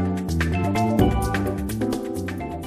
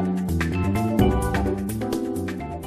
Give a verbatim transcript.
(no speech)